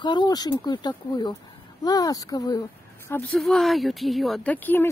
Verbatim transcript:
хорошенькую такую, ласковую, обзывают ее такими